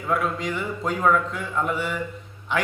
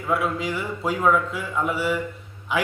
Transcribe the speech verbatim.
இவர்கள் மீது பொய் வழக்கு அல்லது